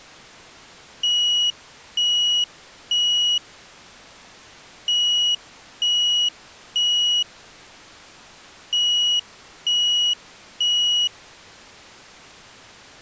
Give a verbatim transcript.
(no speech)